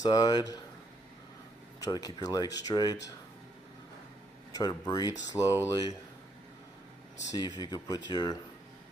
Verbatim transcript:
Side. Try to keep your legs straight. Try to breathe slowly. See if you can put your